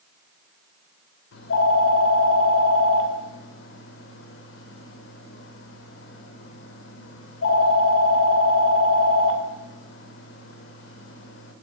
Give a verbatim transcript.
(no speech)